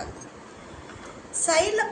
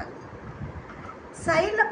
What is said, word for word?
சைடில்